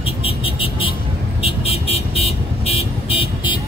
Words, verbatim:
(no speech)